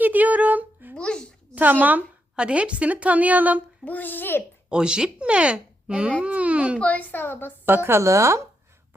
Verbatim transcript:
gidiyorum. Bu tamam. Jip. Hadi hepsini tanıyalım. Bu jip. O jip mi? Evet. Hmm. Bu polis arabası. Bakalım.